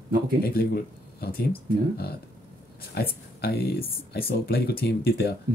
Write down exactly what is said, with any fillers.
No, okay. A political uh, team. Yeah. Uh, I, I, I saw political team did their